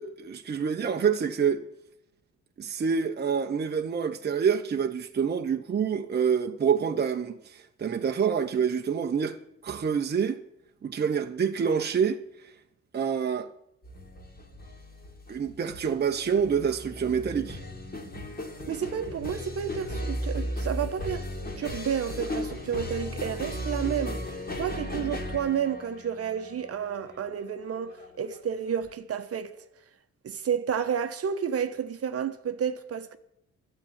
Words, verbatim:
Ce que je voulais dire, en fait, c'est que c'est c'est un événement extérieur qui va justement, du coup, euh, pour reprendre ta, ta métaphore, hein, qui va justement venir creuser ou qui va venir déclencher un, une perturbation de ta structure métallique. Mais c'est pas, pour moi, c'est pas une perturbation. Ça va pas perturber en fait la structure métallique. Elle reste la même. Toi, tu es toujours toi-même quand tu réagis à un événement extérieur qui t'affecte. C'est ta réaction qui va être différente peut-être parce que